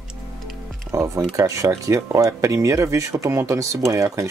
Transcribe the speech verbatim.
Ó, vou encaixar aqui. Ó, é a primeira vez que eu tô montando esse boneco, hein?